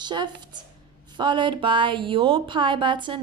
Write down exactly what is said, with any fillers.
Shift followed by your pi button